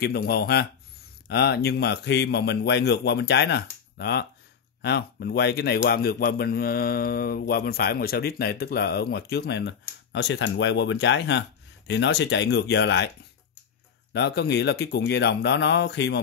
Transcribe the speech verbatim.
kim đồng hồ ha. Đó, nhưng mà khi mà mình quay ngược qua bên trái nè, đó, không? Mình quay cái này qua ngược qua bên uh, qua bên phải ngoài sau đít này, tức là ở ngoặt trước này nó sẽ thành quay qua bên trái ha, thì nó sẽ chạy ngược giờ lại. Đó có nghĩa là cái cuộn dây đồng đó nó khi mà